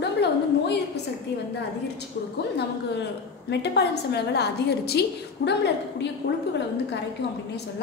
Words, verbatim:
உடம்புல வந்து நோய் எதிர்ப்பு சக்தியை வந்து அதிகரித்து கொடுக்கும். நமக்கு மெட்டபாலிசம் லெவலை அதிகரித்து உடம்புல இருக்கக்கூடிய கொழுப்புகளை வந்து கரைக்கும் அப்படின்னே சொல்லலாம்.